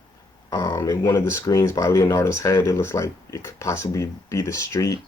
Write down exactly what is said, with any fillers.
Um, in one of the screens by Leonardo's head, it looks like it could possibly be the street.